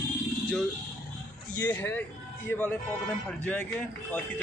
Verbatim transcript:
जो ये है ये वाले पौधे फट जाएंगे और